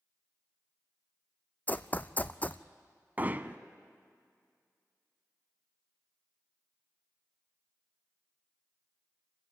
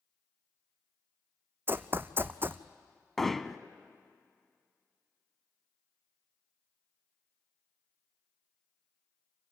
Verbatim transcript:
(no speech)